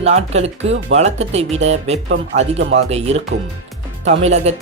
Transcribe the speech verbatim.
நாட்களுக்கு வழக்கத்தை விட வெப்பம் அதிகமாக இருக்கும். தமிழகத்தில்